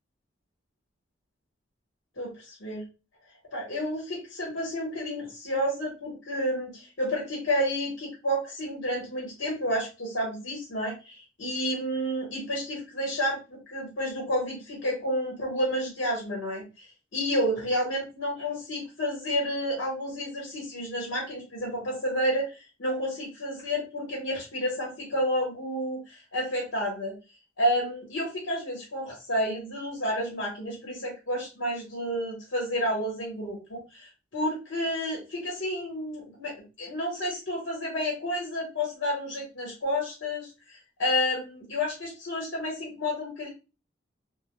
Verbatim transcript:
Estou a perceber. Epá, eu fico sempre assim um bocadinho receosa porque hum, eu pratiquei kickboxing durante muito tempo, eu acho que tu sabes isso, não é? E, hum, e depois tive que deixar porque depois do Covid fiquei com problemas de asma, não é? E eu realmente não consigo fazer eh, alguns exercícios nas máquinas, por exemplo, a passadeira, não consigo fazer porque a minha respiração fica logo afetada. Um, e eu fico às vezes com receio de usar as máquinas, por isso é que gosto mais de, de fazer aulas em grupo, porque fica assim, como é- não sei se estou a fazer bem a coisa, posso dar um jeito nas costas. Um, eu acho que as pessoas também se incomodam um bocadinho.